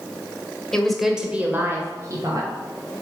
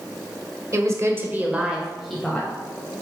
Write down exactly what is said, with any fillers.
It was good to be alive, he thought.